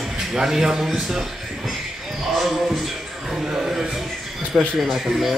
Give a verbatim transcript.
Y'all need help on this stuff? Especially in like a